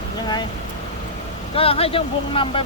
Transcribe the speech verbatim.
ยังไงก็ให้ช่างพงนำไป